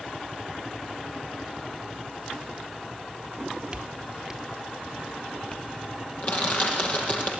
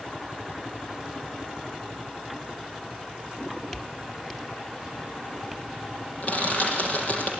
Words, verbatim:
(no speech)